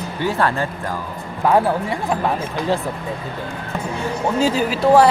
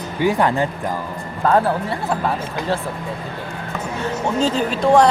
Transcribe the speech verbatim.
그래서 안 왔죠. 마음에 언니 항상 마음에 걸렸었대 그게. 언니도 여기 또 와요.